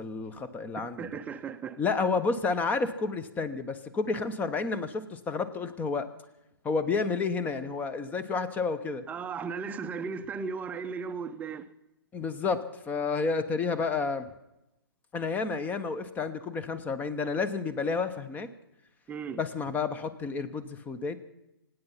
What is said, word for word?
الخطأ اللي عندك. لا هو بص انا عارف كوبري ستانلي، بس كوبري خمسة وأربعين لما شفته استغربت، قلت هو هو بيعمل ايه هنا يعني؟ هو ازاي في واحد شبهه كده؟ اه احنا لسه سايبين ستانلي ورا، ايه اللي جابه قدام؟ بالظبط. فهي تاريها بقى. انا ياما ياما وقفت عند كوبري خمسة وأربعين ده، انا لازم بيبقى ليا واقفه هناك مم. بسمع بقى، بحط الايربودز في وداني